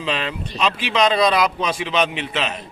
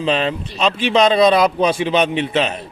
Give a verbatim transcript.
ma'am, अब की बार अगर आपको आशीर्वाद मिलता है